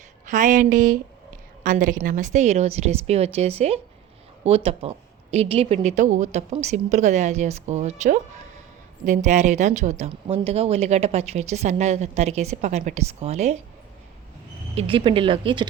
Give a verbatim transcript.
Hi అండి, అందరికీ నమస్తే. ఈరోజు రెసిపీ వచ్చేసి ఊతప్పం. ఇడ్లీ పిండితో ఊతప్పం సింపుల్గా తయారు చేసుకోవచ్చు. దీని తయారీ విధానం చూద్దాం. ముందుగా ఉల్లిగడ్డ, పచ్చిమిర్చి సన్నగా తరిగేసి పక్కన పెట్టేసుకోవాలి. ఇడ్లీ పిండిలోకి చిటికెడు